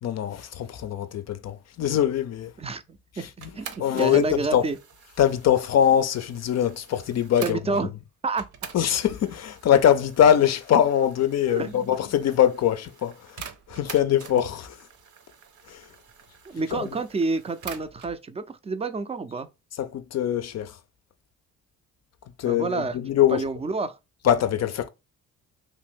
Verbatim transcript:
Non, non, c'est trop important d'inventer, pas le temps. Je suis désolé, mais. En Il n'y a vrai, rien à t'habites en... gratter. t'habites en France, je suis désolé, on a tous porté les bagues à un moment T'habites en... donné. T'as la carte vitale, je sais pas, à un moment donné, euh, on va porter des bagues, quoi, je sais pas. Fais un effort. Mais quand, quand t'es quand t'es à notre âge, tu peux porter des bagues encore ou pas? Ça coûte euh, cher. Ça coûte Bah euh, voilà, tu deux mille peux pas euros, lui je en crois. vouloir. Bah, t'avais qu'à le faire